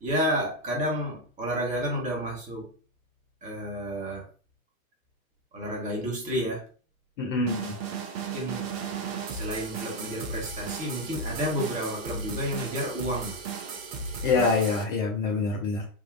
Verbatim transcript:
Ya kadang olahraga kan udah masuk uh, olahraga industri ya. Mm-hmm. Mungkin selain klub ngejar prestasi, mungkin ada beberapa klub juga yang ngejar uang. Iya iya iya benar benar benar.